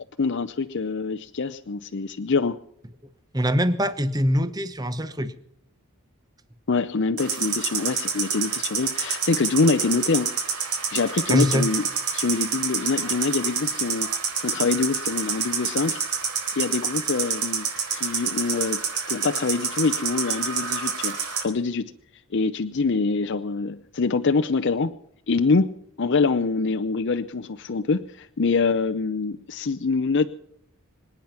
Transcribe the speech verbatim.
pour pondre un truc euh, efficace, ben, c'est, c'est dur. Hein. On n'a même pas été noté sur un seul truc. Ouais, on n'a même pas été noté sur... Ouais, c'est qu'on a été noté sur... C'est que tout le monde a été noté. Hein. J'ai appris qu'il y en a qui ont, qui ont eu des doubles... Il y en a, il y, en a, il y a des groupes qui ont, qui ont travaillé de ouf, comme on a un double cinq. Et il y a des groupes euh, qui n'ont euh, pas travaillé du tout et qui ont eu un double dix-huit, tu vois. Genre deux dix-huit. Et tu te dis, mais genre... Euh, ça dépend tellement de ton encadrant. Et nous, en vrai, là, on, est, on rigole et tout, on s'en fout un peu. Mais euh, s'ils nous notent